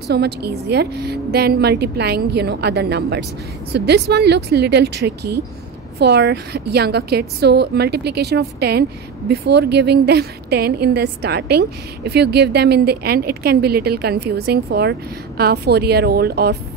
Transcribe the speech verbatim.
so much easier than multiplying, you know, other numbers. So this one looks little tricky for younger kids. So multiplication of ten, before giving them ten in the starting, if you give them in the end, it can be little confusing for a four year old or